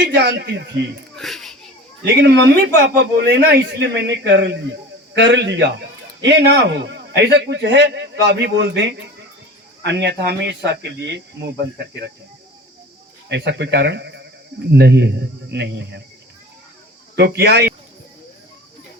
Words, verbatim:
जानती थी, लेकिन मम्मी पापा बोले ना, इसलिए मैंने कर ली कर लिया। ये ना हो, ऐसा कुछ है तो अभी बोल दें, अन्यथा हमेशा के लिए मुंह बंद करके रखें। ऐसा कोई कारण नहीं है नहीं है तो क्या